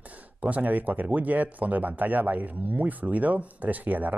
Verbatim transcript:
Podemos añadir cualquier widget, fondo de pantalla, va a ir muy fluido, tres gigas de